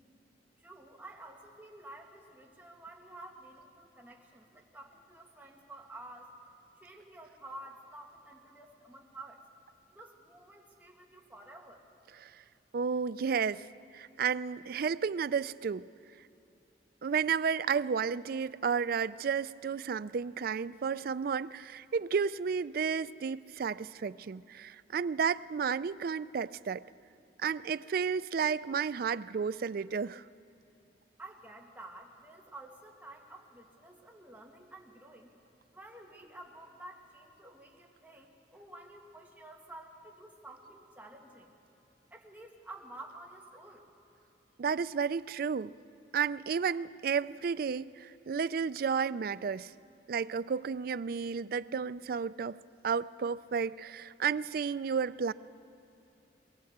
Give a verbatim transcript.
True, I also feel life is richer when you have meaningful connections, like talking to your friends for hours, sharing your thoughts, laughing until your stomach hurts. Those moments stay with you forever. Oh, yes, and helping others too. Whenever I volunteer or uh, just do something kind for someone, it gives me this deep satisfaction, and that money can't touch that. And it feels like my heart grows a little. I get that. There's also a kind of richness in learning and growing. When you read a book that changed the way you think, or when you push yourself to do something challenging, it leaves a mark on your soul. That is very true. And even every day, little joy matters. Like uh, cooking a meal that turns out of out perfect, and seeing your plan.